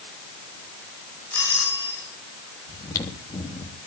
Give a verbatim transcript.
(no speech)